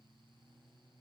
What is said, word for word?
(no speech)